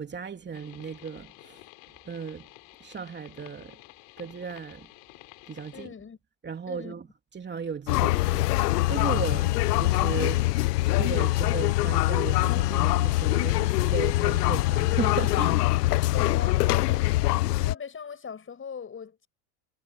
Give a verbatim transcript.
我家以前离那个呃上海的歌剧院比较近，嗯、然后就经常有机会。但是我就是毕业之后参加过特别像我小时候，我